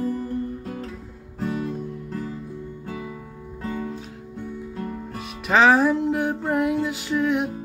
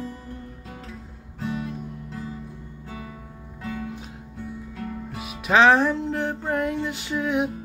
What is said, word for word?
It's time to bring the ship